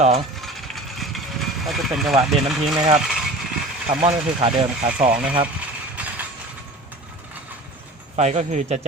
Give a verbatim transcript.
สองก็จะเป็นจังหวะเด่นน้ำทิ้งนะครับคัมมอนก็คือขาเดิมขาสองนะครับไฟก็คือจะ